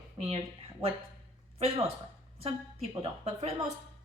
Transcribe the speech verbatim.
when you're what for the most part. Some people don't, but for the most